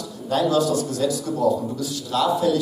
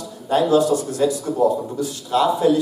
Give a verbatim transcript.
nein, du hast das Gesetz gebrochen, du bist straffällig